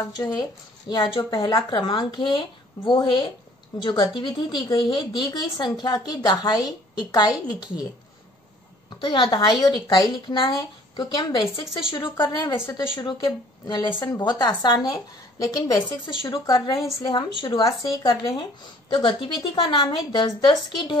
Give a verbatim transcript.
जो है या जो पहला क्रमांक है वो है जो गतिविधि दी गई है, दी गई संख्या की दहाई इकाई लिखिए। तो यहाँ दहाई और इकाई लिखना है क्योंकि हम बेसिक से शुरू कर रहे हैं। वैसे तो शुरू के लेसन बहुत आसान है लेकिन बेसिक से शुरू कर रहे हैं इसलिए हम शुरुआत से ही कर रहे हैं। तो गतिविधि का नाम है दस दस की